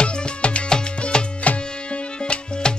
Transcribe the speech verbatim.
(no speech)